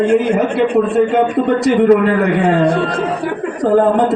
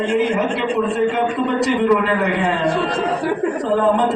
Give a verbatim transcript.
यही हक के पुरसे का अब तो बच्चे भी रोने लगे हैं। सलामत